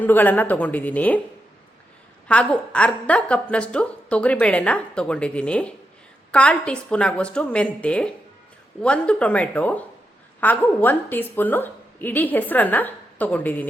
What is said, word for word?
ತುಂಡುಗಳನ್ನು ತೊಗೊಂಡಿದ್ದೀನಿ. ಹಾಗೂ ಅರ್ಧ ಕಪ್ನಷ್ಟು ತೊಗರಿಬೇಳೆನ ತೊಗೊಂಡಿದ್ದೀನಿ. ಕಾಲು ಟೀ ಸ್ಪೂನ್ ಆಗುವಷ್ಟು ಮೆಂತೆ, ಒಂದು ಟೊಮೆಟೊ ಹಾಗೂ ಒಂದು ಟೀ ಸ್ಪೂನು ಇಡೀ ಹೆಸರನ್ನು ತೊಗೊಂಡಿದ್ದೀನಿ.